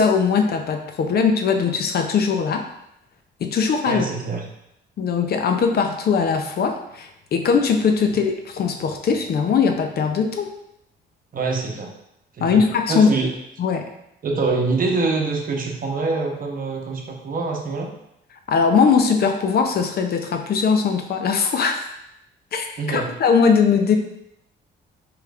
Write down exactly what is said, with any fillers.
Au moins, tu n'as pas de problème, tu vois, donc tu seras toujours là et toujours à Ouais, l'eau. c'est clair. Donc, un peu partout à la fois. Et comme tu peux te télétransporter, finalement, il n'y a pas de perte de temps. Ouais, c'est clair. C'est À une clair. Ah, fraction. de- c'est- Ouais. Toi, t'aurais une idée de, de ce que tu prendrais euh, comme, euh, comme super pouvoir à ce niveau-là? Alors, moi, mon super pouvoir, ce serait d'être à plusieurs endroits à la fois. Ok. Comme ça, au moins, de me